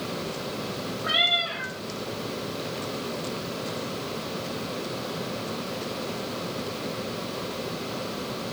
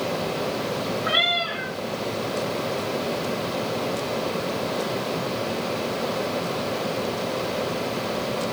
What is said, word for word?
(no speech)